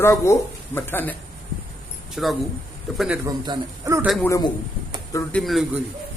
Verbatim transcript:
Trago, Matane, Trago, the Penet from Tane. I don't time Mulemo, the Dim Lingui.